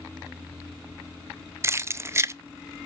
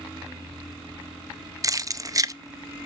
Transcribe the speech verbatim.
(no speech)